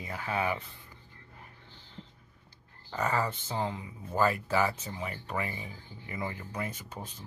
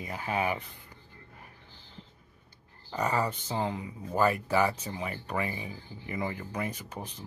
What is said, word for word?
I have I have some white dots in my brain. You know, your brain's supposed to